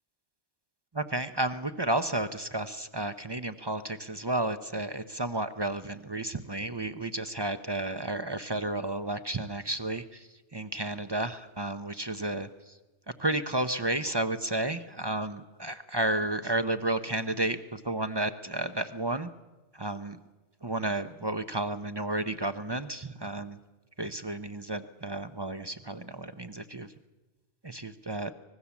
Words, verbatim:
Okay, um, we could also discuss uh, Canadian politics as well. It's uh, it's somewhat relevant recently. We we just had uh, our, our federal election actually in Canada, um, which was a, a pretty close race, I would say. Um, our our Liberal candidate was the one that uh, that won, um, won a what we call a minority government. Um, basically means that uh, well, I guess you probably know what it means if you've if you've uh,